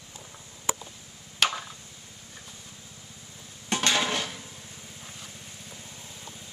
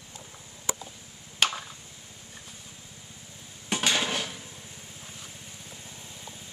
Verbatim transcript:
(no speech)